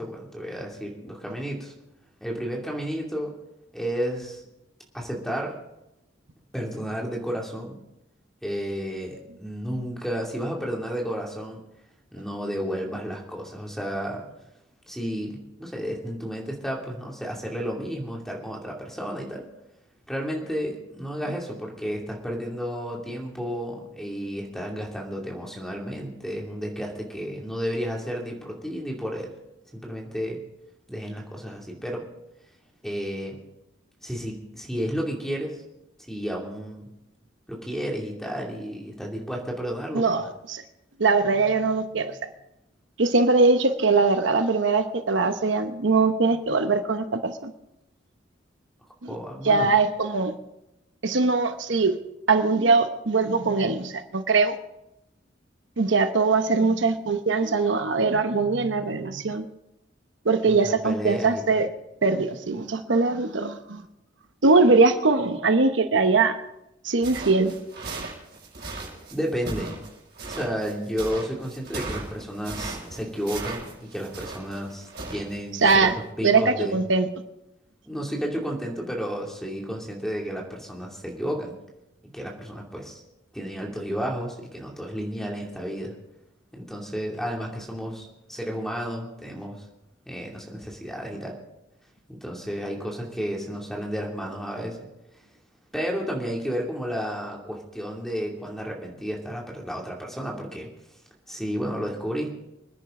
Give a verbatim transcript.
Bueno, te voy a decir dos caminitos. El primer caminito es aceptar, perdonar de corazón. Eh, nunca, si vas a perdonar de corazón, no devuelvas las cosas. O sea, si, no sé, en tu mente está, pues, no sé, hacerle lo mismo, estar con otra persona y tal. Realmente no hagas eso porque estás perdiendo tiempo y estás gastándote emocionalmente. Es un desgaste que no deberías hacer ni por ti ni por él. Simplemente dejen las cosas así. Pero eh, si, si, si es lo que quieres, si aún lo quieres y tal, y estás dispuesta a perdonarlo. No, o sea, la verdad ya yo no lo quiero. O sea, yo siempre he dicho que la verdad la primera vez que te la hacen ya no tienes que volver con esta persona. Oh, ya es como, eso no, si algún día vuelvo con él, o sea, no creo, ya todo va a ser mucha desconfianza, no va a haber armonía en la relación, porque ya esa confianza se perdió, sí, muchas peleas y todo. ¿Tú volverías con alguien que te haya sido infiel? Depende. O sea, yo soy consciente de que las personas se equivocan y que las personas tienen... O sea, tú eres cacho contento. No soy cacho contento, pero soy consciente de que las personas se equivocan y que las personas pues tienen altos y bajos y que no todo es lineal en esta vida. Entonces, además que somos seres humanos, tenemos eh, no sé, necesidades y tal. Entonces hay cosas que se nos salen de las manos a veces. Pero también hay que ver como la cuestión de cuán arrepentida está la, la otra persona, porque si, bueno, lo descubrí,